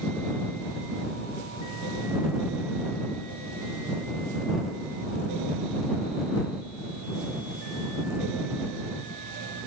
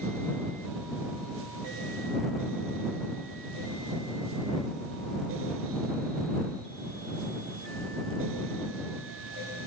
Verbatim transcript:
(no speech)